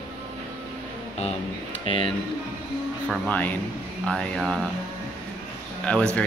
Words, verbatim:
Um, and for mine, I uh, I was very